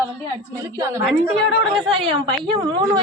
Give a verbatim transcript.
வண்டியோட விடுங்க சார், என் பையன் மூணு